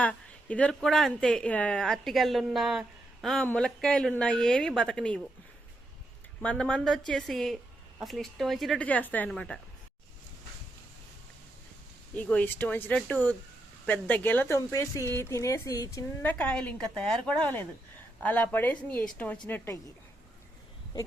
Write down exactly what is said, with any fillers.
ఇదివరకు కూడా అంతే, అరటికాయలున్నా ములక్కాయలున్నా ఏమీ బతకనీవు. మంద మంది వచ్చేసి అసలు ఇష్టం వచ్చినట్టు చేస్తాయన్నమాట. ఇగో ఇష్టం వచ్చినట్టు పెద్ద గెల తొంపేసి తినేసి చిన్న కాయలు ఇంకా తయారు కూడా అవ్వలేదు, అలా పడేసి నీ ఇష్టం వచ్చినట్టు అయ్యి.